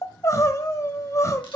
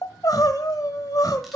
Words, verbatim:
(no speech)